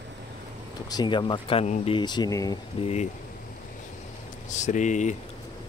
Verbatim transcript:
untuk singgah makan di sini di Sri